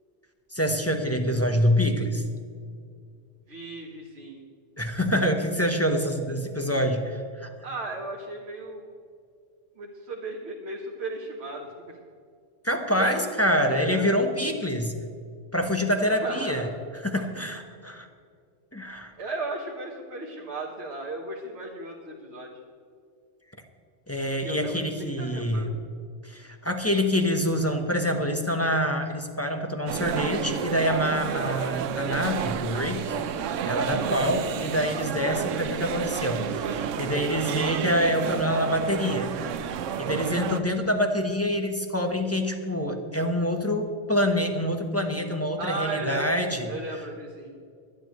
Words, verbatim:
Você assistiu aquele episódio do Pickles? Vi, vi sim. O que que você achou desse, desse episódio? Ah, eu achei meio muito sobre, meio superestimado. Capaz, cara, ele virou um Pickles pra fugir da terapia. Eu eu acho meio superestimado, sei lá. Eu gostei mais de outros episódios. É, Que eu e lembro aquele de ficar lembrando. que. Aquele que eles usam, por exemplo, eles estão na. Eles param pra tomar um sorvete e daí a, ma- a, a nave do Rick, ela dá pau e daí eles descem pra ver o que aconteceu. E daí eles veem que é o problema na bateria. E daí eles entram dentro da bateria e eles descobrem que é tipo, é um outro planeta, um outro planeta, uma outra Ah, eu lembro. realidade. Eu lembro, vi sim.